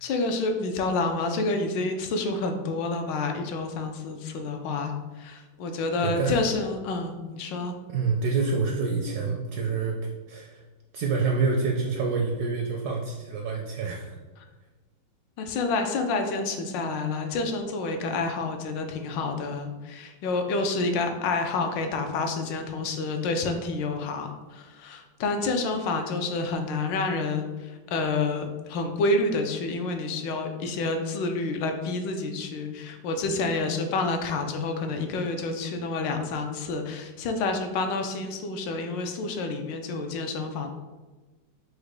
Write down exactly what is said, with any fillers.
这个是比较难吗？这个已经次数很多了吧？一周三四次的话，我觉得健身，嗯，你说，嗯，对，就是我是说以前就是基本上没有坚持超过一个月就放弃了吧？以前。那现在现在坚持下来了，健身作为一个爱好，我觉得挺好的，又又是一个爱好，可以打发时间，同时对身体又好。但健身房就是很难让人呃很规律的去，因为你需要一些自律来逼自己去。我之前也是办了卡之后，可能一个月就去那么两三次。现在是搬到新宿舍，因为宿舍里面就有健身房，